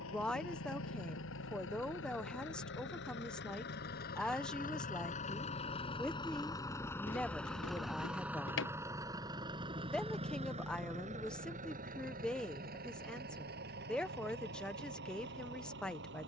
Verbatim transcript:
Ride as thou came, for though thou hadst overcome this knight, as ye was like thee, with thee never would I have gone." Then the King of Ireland was simply purvé of his answer. Therefore the judges gave him respite by